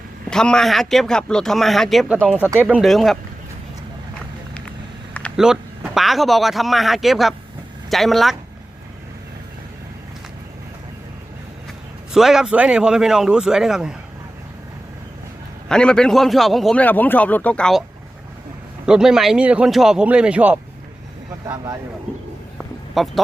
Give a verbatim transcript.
ทำมาหาเก็บครับรถทำมาหาเก็บก็ต้องสเต็ปเดิมๆครับรถป๋าเขาบอกว่าทำมาหาเก็บครับใจมันรักสวยครับสวยนี่พอพี่น้องดูสวยได้ครับอันนี้มันเป็นความชอบของผมนะครับผมชอบรถเก่าๆรถใหม่ๆมีแต่คนชอบผมเลยไม่ชอบ